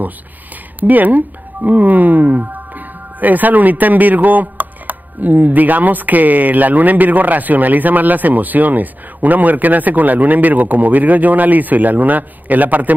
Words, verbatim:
Bien, mmm, esa lunita en Virgo, digamos que la luna en Virgo racionaliza más las emociones. Una mujer que nace con la luna en Virgo, como Virgo yo analizo y la luna es la parte